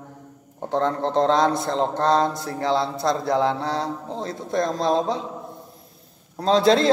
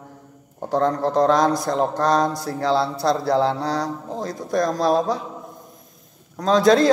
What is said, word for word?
kotoran-kotoran, selokan sehingga lancar jalanan. Oh itu teh amal apa? Amal jariah.